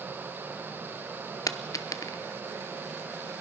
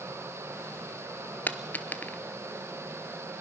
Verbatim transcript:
(no speech)